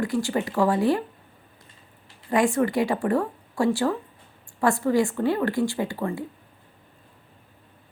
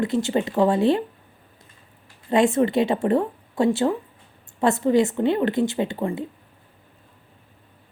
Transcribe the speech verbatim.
ఉడికించి పెట్టుకోవాలి. రైస్ ఉడికేటప్పుడు కొంచెం పసుపు వేసుకుని ఉడికించి పెట్టుకోండి.